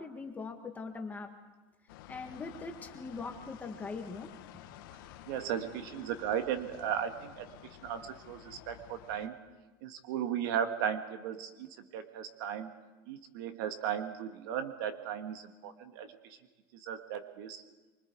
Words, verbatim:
did we walk without a map? And with it, we walked with a guide, no? Yes, education is a guide, and uh, I think education also shows respect for time. In school, we have timetables. Each subject has time. Each break has time. We learn that time is important. Education teaches us that waste.